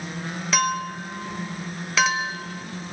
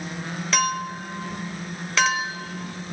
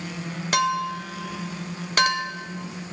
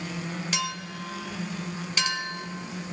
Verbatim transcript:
(no speech)